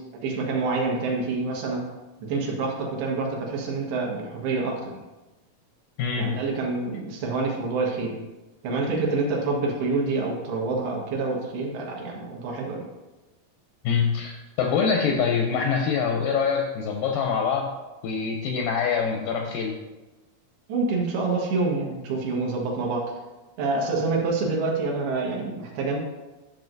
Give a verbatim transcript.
مفيش مكان معين تعمل فيه مثلا بتمشي براحتك وتعمل براحتك، هتحس ان انت بالحريه اكتر. يعني ده اللي كان استهواني في موضوع الخيل. كمان فكره ان انت تربي الخيول دي او تروضها او كده وتخيل، لا يعني موضوع حلو قوي. مم. طب بقول لك ايه، طيب ما احنا فيها، وايه رايك نظبطها مع بعض وتيجي معايا ونجرب خيل؟ ممكن ان شاء الله في يوم يعني نشوف يوم ونظبط مع بعض. آه، استاذنك بس دلوقتي انا يعني محتاج أنام.